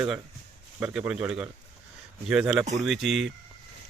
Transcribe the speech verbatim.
बारक्यापर्यंत वाडेकर झेळ झाला पूर्वीची